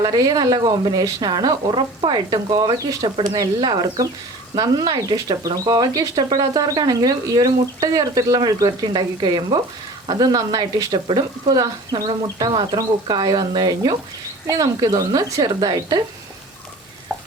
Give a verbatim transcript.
വളരെ നല്ല കോമ്പിനേഷനാണ്. ഉറപ്പായിട്ടും കോവയ്ക്ക് ഇഷ്ടപ്പെടുന്ന എല്ലാവർക്കും നന്നായിട്ട് ഇഷ്ടപ്പെടും. കോവയ്ക്ക് ഇഷ്ടപ്പെടാത്തവർക്കാണെങ്കിലും ഈ ഒരു മുട്ട ചേർത്തിട്ടുള്ള മെഴുക്കുവരട്ടി ഉണ്ടാക്കി കഴിയുമ്പോൾ അത് നന്നായിട്ട് ഇഷ്ടപ്പെടും. ഇപ്പോൾ ഇതാ നമ്മുടെ മുട്ട മാത്രം കുക്കായി വന്നു കഴിഞ്ഞു. ഇനി നമുക്കിതൊന്ന് ചെറുതായിട്ട്